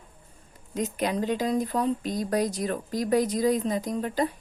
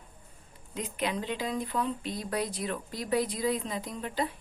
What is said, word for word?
This can be written in the form P by zero. P by zero is nothing but a